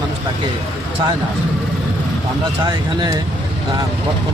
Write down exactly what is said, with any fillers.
মানুষ তাকে চায় না। আমরা চাই এখানে